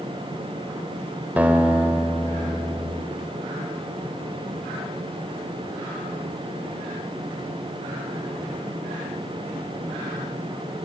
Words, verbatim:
(no speech)